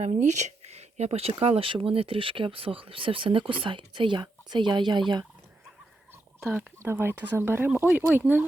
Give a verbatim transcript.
В ніч я почекала, щоб вони трішки обсохли. Все, все, не кусай. Це я. Це я, я, я. Так, давайте заберемо. Ой, ой, не